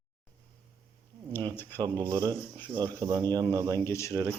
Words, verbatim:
Evet, kabloları şu arkadan yanlardan geçirerek